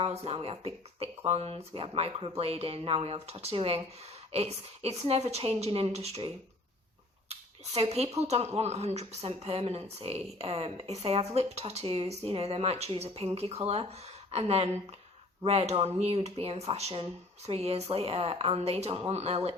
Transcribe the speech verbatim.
now we have big thick ones, we have microblading, now we have tattooing. It's it's an ever-changing industry. So people don't want one hundred percent permanency. Um, if they have lip tattoos, you know, they might choose a pinky colour, and then red or nude be in fashion three years later, and they don't want their lip